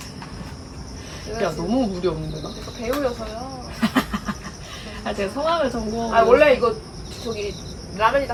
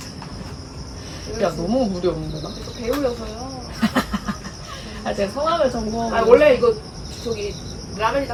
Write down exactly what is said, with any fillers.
야 너무 물이 없는데 나? 이거 배우려서요. 아 제가 성악을 전공. 아 원래 이거 저기 라면이